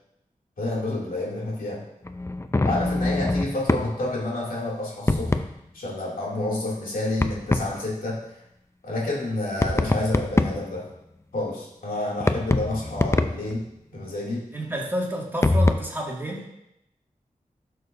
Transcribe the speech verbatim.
فانا البدل الايام اللي احنا فيها عارف ان هي هتيجي فتره مضطر ان انا فاهم ابقى اصحى الصبح عشان ابقى موظف مثالي من تسعة ل ستة، ولكن انا مش عايز ابقى البني ادم ده خالص. انا انا احب ان انا اصحى بالليل بمزاجي. انت رسالة الطفرة تصحى بالليل؟